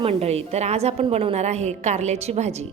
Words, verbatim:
मंडळी, तर आज आपण बनवणार आहे कारल्याची भाजी।